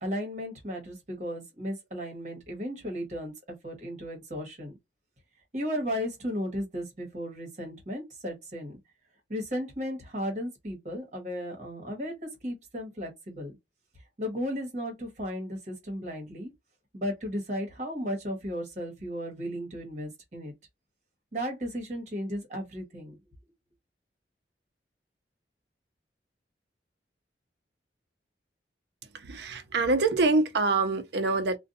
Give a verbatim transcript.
Alignment matters because misalignment eventually turns effort into exhaustion. You are wise to notice this before resentment sets in. Resentment hardens people, aware, uh, awareness keeps them flexible. The goal is not to find the system blindly, but to decide how much of yourself you are willing to invest in it. That decision changes everything. Another thing, um, you know, that